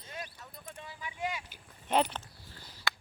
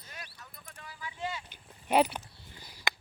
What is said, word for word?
हे